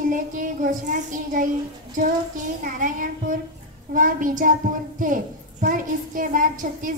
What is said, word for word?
जिले की घोषणा की गई जो कि नारायणपुर व बीजापुर थे, पर इसके बाद छत्तीसगढ़